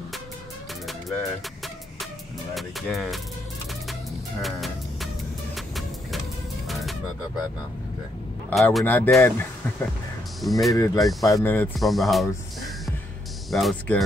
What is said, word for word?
And then left, and right again, and turn. Okay, all right, it's not that bad now, okay. All right, we're not dead. We made it like five minutes from the house. That was scary.